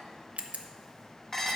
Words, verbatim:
(no speech)